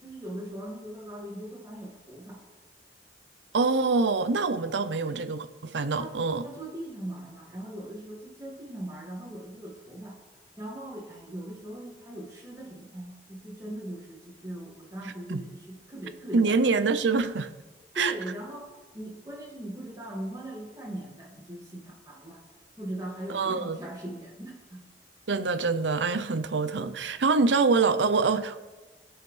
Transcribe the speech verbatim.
就是有的时候那个外劳临终会放你头上，哦，那我们倒没有这个烦恼，他他嗯。坐地上玩嘛，然后有的时候就在地上玩，然后有的就有头发，然后哎，有的时候还有吃的什么，哎，就就真的就是就是我当时就是是特别特别欢喜。黏黏的是吧？对，然后你关键是你不知道，你往那一看黏的，你就心想完了，不知道还有多少天嗯，儿是黏的。真的真的，哎，很头疼。然后你知道我老呃我呃